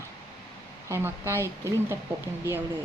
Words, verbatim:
ใครมาใกล้กลิ้งตะปบอย่างเดียวเลย